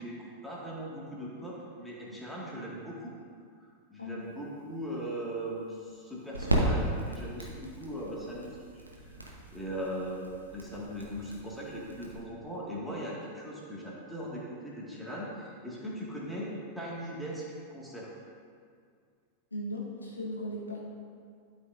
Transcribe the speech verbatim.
J'écoute pas vraiment beaucoup de pop, mais Ed Sheeran, je l'aime beaucoup. J'aime beaucoup euh, ce personnage et j'aime aussi beaucoup euh, sa musique. Et, euh, et ça me- c'est pour ça que j'écoute de temps en temps. Et moi, il y a quelque chose que j'adore d'écouter d'Ed Sheeran. Est-ce que tu connais Tiny Desk Concert? Non, je ne connais pas.